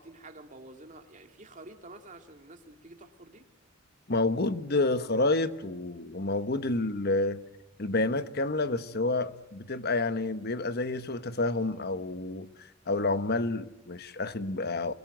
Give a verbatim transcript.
حاجه مبوظينها يعني؟ في خريطه مثلا عشان الناس اللي بتيجي تحفر دي؟ موجود خرايط وموجود ال- البيانات كاملة، بس هو بتبقى يعني بيبقى زي سوء تفاهم، أو أو العمال مش أخد